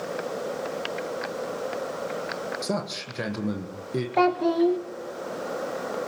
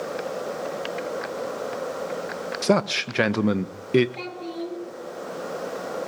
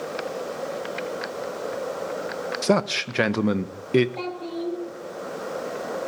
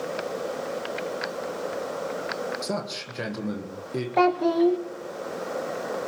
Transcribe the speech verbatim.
Such, gentlemen, it...